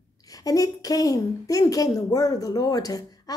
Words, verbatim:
And it came, then came the word of the Lord to